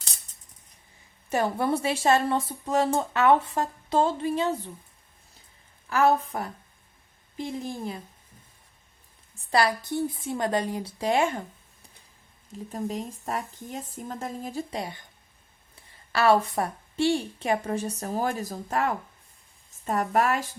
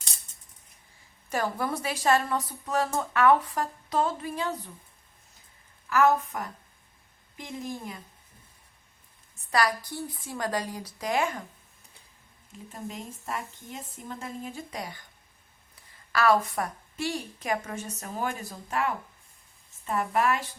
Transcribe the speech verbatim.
Então, vamos deixar o nosso plano alfa todo em azul. Alfa, pilinha, está aqui em cima da linha de terra, ele também está aqui acima da linha de terra. Alfa, pi, que é a projeção horizontal, está abaixo